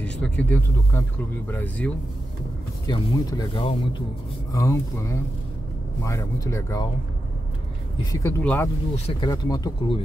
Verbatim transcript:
Estou aqui dentro do Camp Clube do Brasil, que é muito legal, muito amplo, né? Uma área muito legal. E fica do lado do Secreto Motoclube.